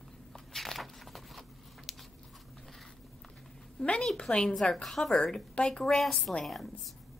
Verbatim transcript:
Many plains are covered by grasslands.